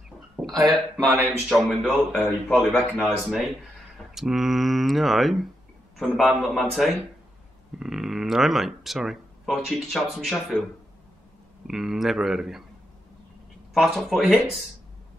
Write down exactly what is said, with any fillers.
Hi, my name's John Windle. Uh, you probably recognise me. Mm, no. From the band Little Man T? Mm, no, mate. Sorry. Four cheeky chaps from Sheffield. Mm, never heard of you. Five top forty hits?